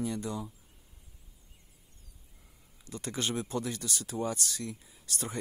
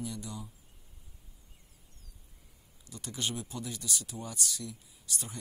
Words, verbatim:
do, do tego, żeby podejść do sytuacji z trochę